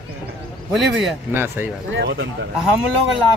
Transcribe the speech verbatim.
बोलिए भैया ना, सही बात, बहुत अंतर है। हम लोग